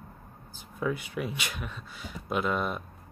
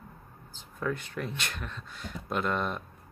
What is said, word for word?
It's very strange. But uh